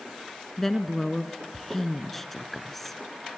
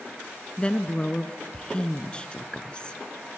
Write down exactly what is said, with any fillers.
Then a blow of pain struck us.